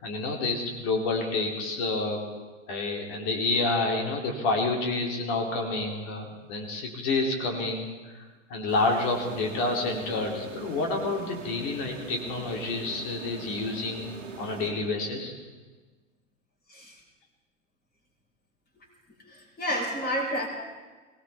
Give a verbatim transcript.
and you know this global takes uh, I, and the A I, you know the five G is now coming, uh, then six G is coming, and large of data centers. But what about the daily life technologies uh, is using on a daily basis? Yeah, smart traffic.